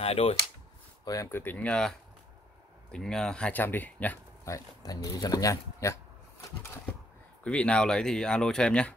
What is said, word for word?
hai đôi. Thôi em cứ tính uh, tính uh, hai trăm đi nha. Đấy, thành ý cho nó nhanh nha. Quý vị nào lấy thì alo cho em nhé.